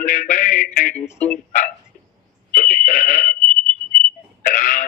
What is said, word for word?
बैठे सुखा। तो इस तरह राम